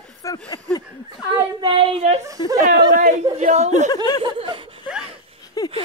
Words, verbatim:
I made a snow angel.